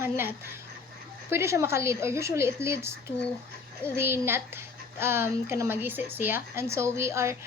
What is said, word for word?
net, pwede siya makalead, or usually it leads to the net um kana magisi siya, and so we are